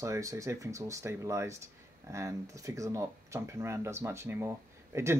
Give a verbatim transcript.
So, so everything's all stabilised and the figures are not jumping around as much anymore. It didn't